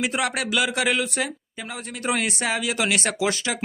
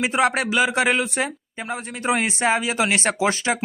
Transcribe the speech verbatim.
મિત્રો આપણે બ્લર કરેલું છે. તેમના પછી મિત્રો નીચે આવીએ તો નીચે કોષ્ટક